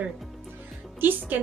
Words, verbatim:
This can